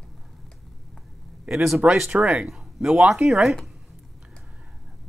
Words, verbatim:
It is a Brice Turang. Milwaukee, right?